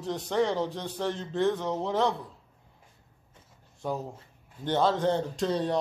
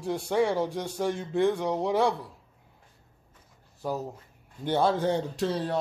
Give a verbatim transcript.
just say it or just say you busy or whatever. So, yeah, I just had to tell y'all.